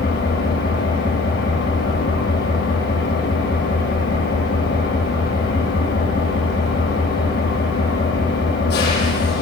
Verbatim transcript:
(no speech)